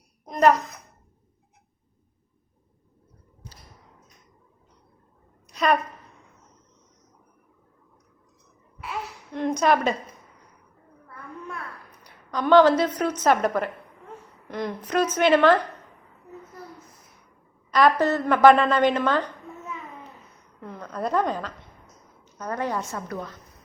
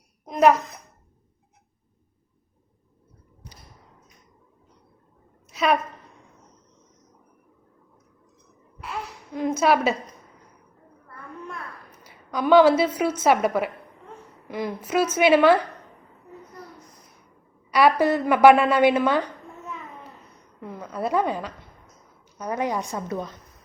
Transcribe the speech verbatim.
എന്താ ഹാവ് ம் சாப்பிடு. அம்மா வந்து ஃப்ரூட்ஸ் சாப்பிட போகிறேன். ம் ஃப்ரூட்ஸ் வேணுமா? ஆப்பிள் பனானா வேணுமா? ம் அதெல்லாம் வேணாம், அதெல்லாம் யார் சாப்பிடுவா?